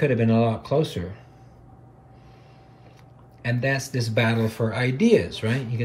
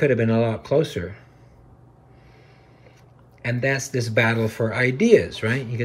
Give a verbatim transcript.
could have been a lot closer. And that's this battle for ideas, right? You